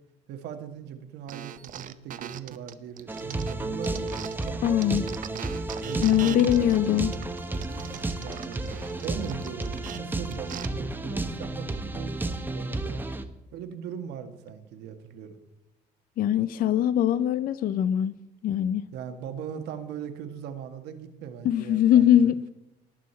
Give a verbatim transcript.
vefat edince bütün ailesi birlikte görünüyorlar diye bir... Hmm. Bilmiyordum. Öyle bir durum vardı sanki diye hatırlıyorum. Yani inşallah babam ölmez o zaman. Yani. Yani babana tam böyle kötü zamana da gitme bence.